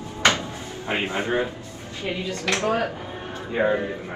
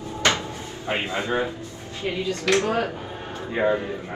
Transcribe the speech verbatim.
How do you measure it? Yeah, you just Google it? Yeah, I already did the math.